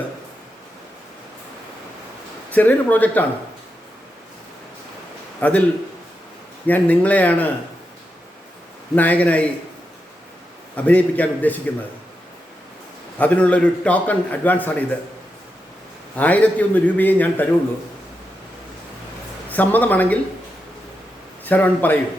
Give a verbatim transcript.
ചെറിയൊരു പ്രോജക്റ്റാണ്. അതിൽ ഞാൻ നിങ്ങളെയാണ് നായകനായി അഭിനയിപ്പിക്കാൻ ഉദ്ദേശിക്കുന്നത്. അതിനുള്ളൊരു ടോക്കൺ അഡ്വാൻസാണിത്. ആയിരത്തി ഒന്ന് രൂപയെ ഞാൻ തരുള്ളൂ. സമ്മതമാണെങ്കിൽ ശരവൺ പറയൂ.